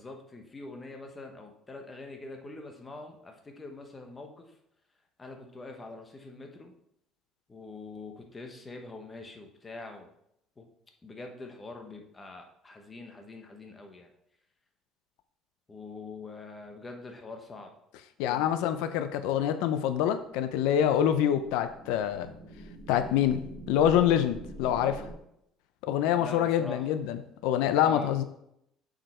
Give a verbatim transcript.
بالظبط في اغنيه مثلا او ثلاث اغاني كده كل ما اسمعهم افتكر مثلا موقف. انا كنت واقف على رصيف المترو وكنت لسه سايبها وماشي وبتاع و- بجد الحوار بيبقى حزين حزين حزين قوي يعني. وبجد الحوار صعب. يعني انا مثلا فاكر كانت اغنيتنا المفضله كانت اللي هي اول اوف يو بتاعت آه، بتاعت مين اللي هو جون ليجند لو عارفها. اغنيه لا مشهوره جدا بصراحه. جدا اغنيه لا ما اه تهزر.